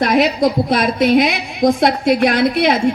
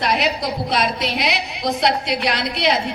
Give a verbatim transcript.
साहेब को पुकारते हैं, वो सत्य ज्ञान के अधिकारी